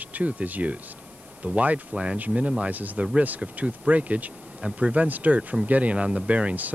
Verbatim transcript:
tooth is used. The wide flange minimizes the risk of tooth breakage and prevents dirt from getting on the bearing surface.